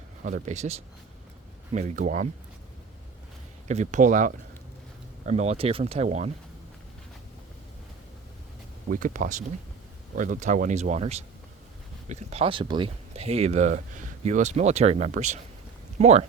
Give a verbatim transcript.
other bases, maybe Guam. If you pull out our military from Taiwan, we could possibly, or the Taiwanese waters, we could possibly pay the U S military members more.